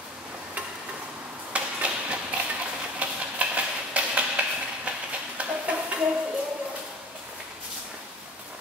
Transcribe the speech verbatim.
(no speech)